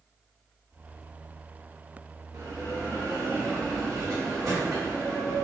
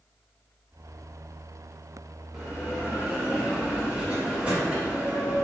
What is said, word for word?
(no speech)